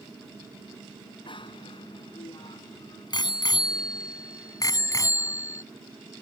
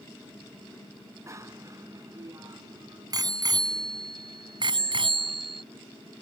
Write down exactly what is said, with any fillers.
(no speech)